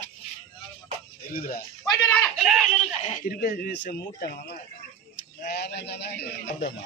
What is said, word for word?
திருப்பி மூட்டாங்க